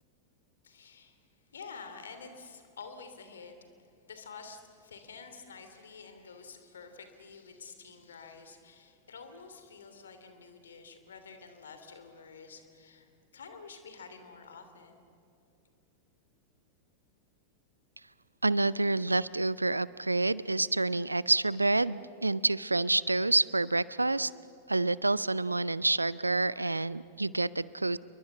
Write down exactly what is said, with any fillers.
Yeah, and it's always a hit. The sauce thickens nicely and goes perfectly with steamed rice. It almost feels like a new dish rather than leftovers. Kind of wish we had it more often. Another leftover upgrade is turning extra bread into French toast for breakfast. A little cinnamon and sugar, and you get the cozy